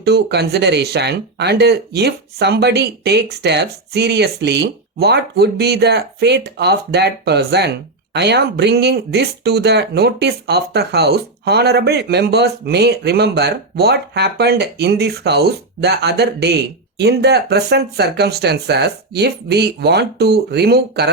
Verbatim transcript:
to consideration, and if somebody takes steps seriously, what would be the fate of that person? I am bringing this to the notice of the House. Honorable members may remember what happened in this House the other day. In the present circumstances, if we want to remove corruption,